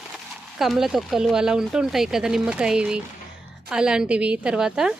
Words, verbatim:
కమల తొక్కలు అలా ఉంటూ ఉంటాయి కదా నిమ్మకాయవి అలాంటివి. తర్వాత